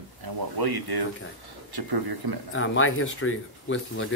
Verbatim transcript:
And what will you do okay. to prove your commitment? Uh, my history with Laguna